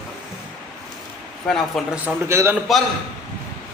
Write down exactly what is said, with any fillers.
Fan of பண்ணுற sound கேட்குதான்னு பாருங்கள்.